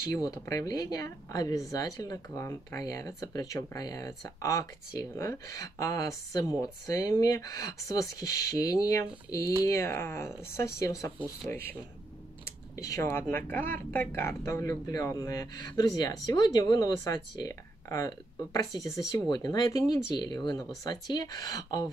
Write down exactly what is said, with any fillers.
чьего-то проявления обязательно к вам проявятся, причем проявятся активно, с эмоциями, с восхищением и со всем сопутствующим. Еще одна карта, карта влюбленные. Друзья, сегодня вы на высоте. Простите, за сегодня, на этой неделе вы на высоте,